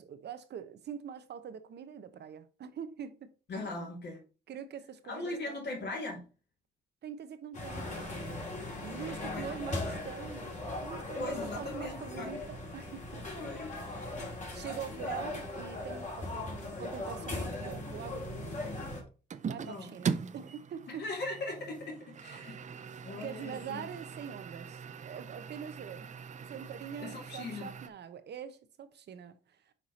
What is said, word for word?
Eu acho que sinto mais falta da comida e da praia. Ah, ok. Creio que essas A coisas Bolívia não estão. tem praia? Tenho que dizer que não tem. Devíamos ter Pois, milhões mais restaurantes. Devíamos ter pois, mais restaurantes para exatamente. comer. Chego ao verão e tenho uma contemplação maravilhosa. Vai para a Pronto. piscina. Queres Olha, nadar sim. sem ondas. É apenas eh, É só sentadinha, piscina. chato na água. É só piscina.